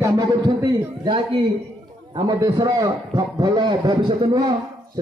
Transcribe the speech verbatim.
काम कर जहाँकि आम देशर भल भविष्य नुह।